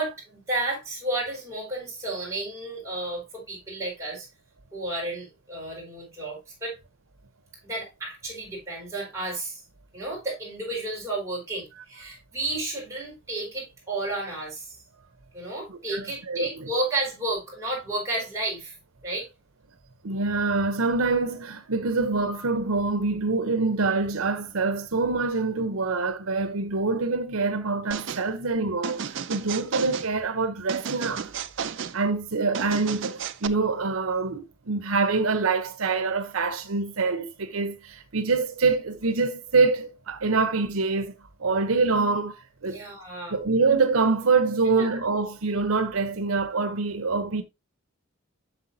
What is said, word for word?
But that's what is more concerning uh, for people like us who are in uh, remote jobs. But that actually depends on us, you know, the individuals who are working. We shouldn't take it all on us, you know, take That's it, very take good. work as work, not work as life, right? Yeah, sometimes because of work from home, we do indulge ourselves so much into work where we don't even care about ourselves anymore. We don't even care about dressing up and s- and you know um, having a lifestyle or a fashion sense, because we just sit we just sit in our P Js all day long with, Yeah. you know, the comfort zone of, you know, not dressing up or be or be